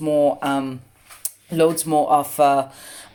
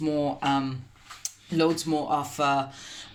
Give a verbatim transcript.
more, um, loads more of uh,